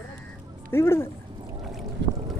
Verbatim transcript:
ഇവിടുന്ന്